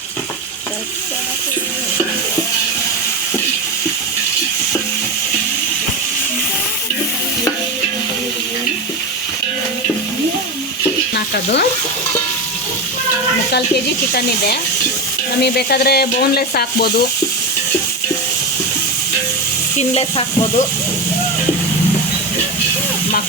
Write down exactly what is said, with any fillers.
ನಾಲ್ಕದು ಮುಕ್ಕಾಲು K G chicken ಇದೆ. ನಮಗೆ ಬೇಕಾದರೆ ಬೋನ್ಲೆಸ್ ಹಾಕ್ಬೋದು, ಸ್ಕಿನ್ಲೆಸ್ ಹಾಕ್ಬೋದು. ಮಕ್